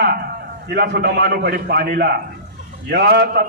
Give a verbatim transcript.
तिला सुद्धा मानू पडे पाणीला या